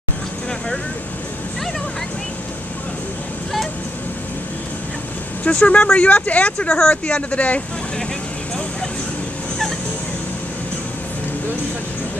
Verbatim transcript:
Can I hurt her? No, don't hurt me. Just remember, you have to answer to her at the end of the day.